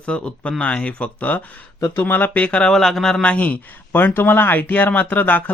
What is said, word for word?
उत्पन्न आहे फक्त, तर तुम्हाला पे करावं लागणार नाही, पण तुम्हाला आय टी आर मात्र दाखल